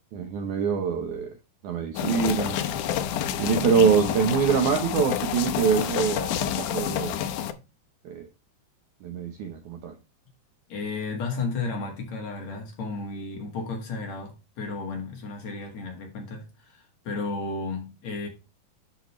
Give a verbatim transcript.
en el medio de la medicina, pero es muy dramático, tiene que ver con de, de medicina como tal. Es bastante dramática, la verdad, es como muy, un poco exagerado, pero bueno, es una serie al final de cuentas. Pero eh,